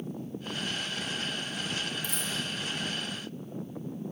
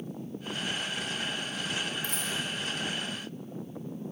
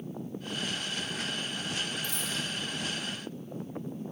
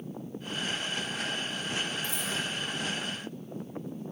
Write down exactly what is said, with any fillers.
(no speech)